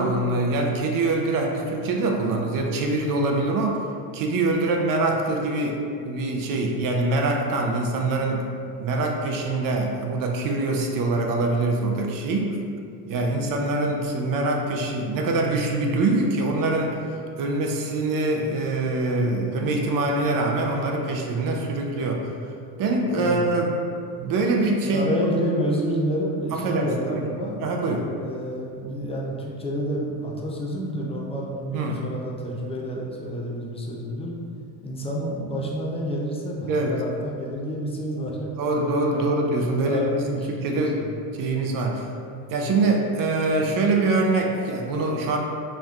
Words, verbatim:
Yani kediyi öldüren, Türkçe'de de kullanırız. Yani çeviride olabilir o. Kediyi öldüren meraktır gibi bir şey. Yani meraktan, insanların merak peşinde, bu da curiosity olarak alabiliriz oradaki şeyi. Yani insanların merak peşi ne kadar güçlü bir duygu ki onların ölmesini, e, ölme ihtimaline rağmen onları peşlerinden sürüklüyor. Ben e, böyle bir şey... Araya gireyim, özür dilerim. Affedersin. Aha, buyurun. Ee, yani Türkçe'de de atasözü müdür? Normal sonradan tecrübeyle söylediğimiz bir söz müdür? İnsanın başına ne gelirse evet. gelir diye bir söz var. Doğru, doğru, doğru diyorsun. Böyle bizim Türkçe'de şeyimiz var. Ya şimdi e, şöyle bir örnek, yani bunu şu an